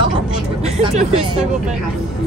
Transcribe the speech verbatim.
questa con me.